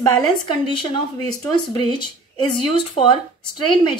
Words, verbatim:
Balanced condition of Weisstone's bridge is used for strain measurement